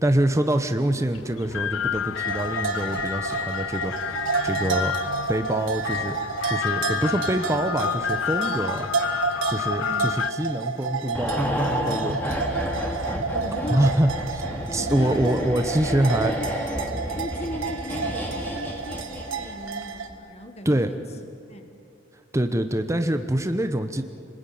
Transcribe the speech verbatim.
但是说到实用性，这个时候就不得不提到另一个我比较喜欢的这个这个背包，就是就是也不是说背包吧，就是风格，就是就是机能风，不知道看不看到过。我我我其实还对对对对，但是不是那种机。